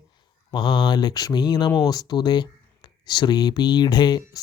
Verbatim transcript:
മഹാലക്ഷ്മീ നമോസ്തുതേ. ശ്രീപീഠേ